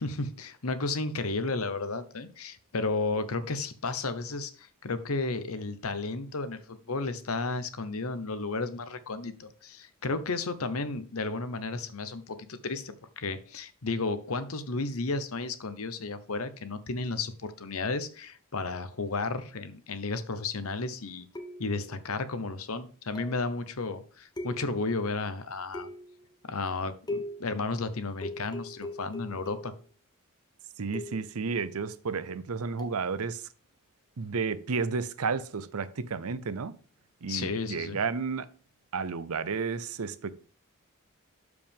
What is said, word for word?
Una cosa increíble, la verdad, ¿eh? Pero creo que sí pasa. A veces creo que el talento en el fútbol está escondido en los lugares más recónditos. Creo que eso también de alguna manera se me hace un poquito triste porque digo, ¿cuántos Luis Díaz no hay escondidos allá afuera que no tienen las oportunidades para jugar en, en ligas profesionales y, y destacar como lo son? O sea, a mí me da mucho, mucho orgullo ver a, a a hermanos latinoamericanos triunfando en Europa. Sí, sí, sí, ellos, por ejemplo, son jugadores de pies descalzos prácticamente, ¿no? Y Sí, sí, sí. llegan a lugares espectaculares